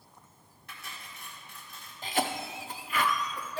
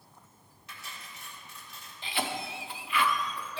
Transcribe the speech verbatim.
(no speech)